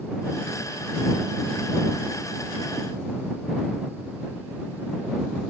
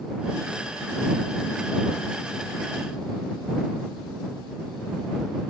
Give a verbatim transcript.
(no speech)